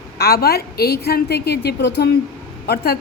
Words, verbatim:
আবার এইখান থেকে যে প্রথম অর্থাৎ